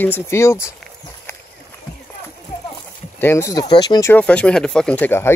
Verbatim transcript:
In some fields. Damn, this is the freshman trail. Freshmen had to fucking take a hike.